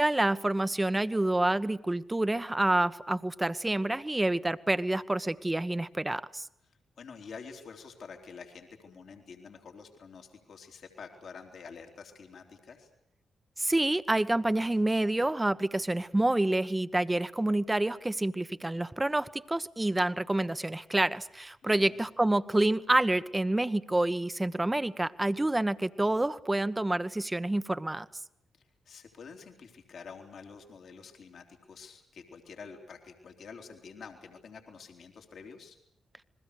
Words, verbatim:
La formación ayudó a agricultores a f- ajustar siembras y evitar pérdidas por sequías inesperadas. Bueno, ¿y hay esfuerzos para que la gente común entienda mejor los pronósticos y sepa actuar ante alertas climáticas? Sí, hay campañas en medios, aplicaciones móviles y talleres comunitarios que simplifican los pronósticos y dan recomendaciones claras. Proyectos Ujú. como Clim Alert en México y Centroamérica ayudan a que todos puedan tomar decisiones informadas. ¿Se pueden simplificar aún más los modelos climáticos que cualquiera, para que cualquiera los entienda, aunque no tenga conocimientos previos?